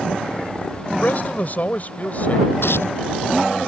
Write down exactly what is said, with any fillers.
The rest of us always feel safe.